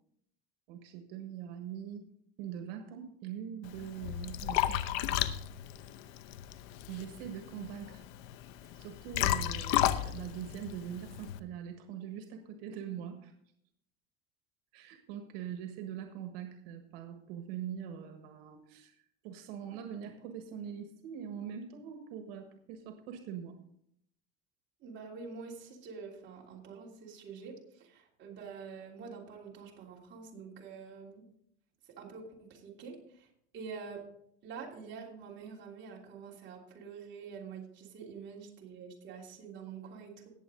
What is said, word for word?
Donc j'ai deux meilleures amies, une de vingt ans et une de... J'essaie de convaincre, surtout euh, la deuxième, de venir s'installer à l'étranger juste à côté de moi. Donc euh, j'essaie de la convaincre euh, par- pour venir, euh, ben, pour son avenir professionnel ici et en même temps pour, euh, pour qu'elle soit proche de moi. Bah, oui, moi aussi, je enfin, en parlant de ce sujet, heu, bah, moi, dans pas longtemps, je pars en France, donc heu, c'est un peu compliqué et heu, là, hier, ma meilleure amie, elle a commencé à pleurer. Elle m'a dit: «Tu sais, Imen, j'étais j'étais assise dans mon coin et tout».